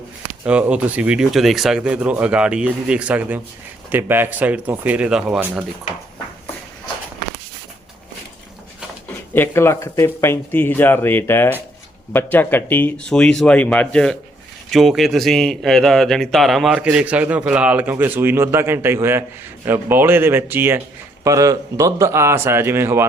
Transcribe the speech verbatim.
ਉਹ ਤੁਸੀਂ ਵੀਡੀਓ 'ਚ ਦੇਖ ਸਕਦੇ ਹੋ। ਇੱਧਰੋਂ ਅਗਾੜੀ ਇਹਦੀ ਦੇਖ ਸਕਦੇ ਹੋ ਅਤੇ ਬੈਕ ਸਾਈਡ ਤੋਂ ਫਿਰ ਇਹਦਾ ਹਵਾਨਾ ਦੇਖੋ। ਇੱਕ ਲੱਖ ਅਤੇ ਪੈਂਤੀ ਹਜ਼ਾਰ ਰੇਟ ਹੈ। ਬੱਚਾ ਕੱਟੀ ਸੂਈ ਸਵਾਈ ਮੱਝ ਚੋ ਕੇ ਤੁਸੀਂ ਇਹਦਾ ਜਾਣੀ ਧਾਰਾਂ ਮਾਰ ਕੇ ਦੇਖ ਸਕਦੇ ਹੋ ਫਿਲਹਾਲ, ਕਿਉਂਕਿ ਸੂਈ ਨੂੰ ਅੱਧਾ ਘੰਟਾ ਹੀ ਹੋਇਆ, ਬੌਲੇ ਦੇ ਵਿੱਚ ਹੀ ਹੈ, ਪਰ ਦੁੱਧ ਆਸ ਹੈ ਜਿਵੇਂ ਹਵਾ